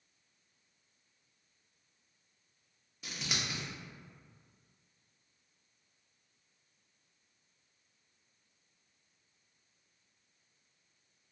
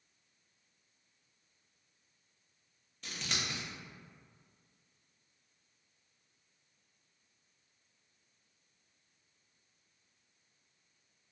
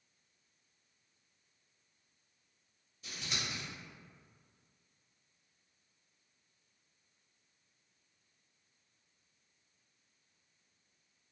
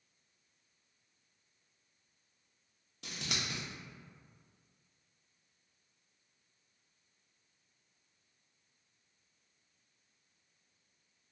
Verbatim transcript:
(no speech)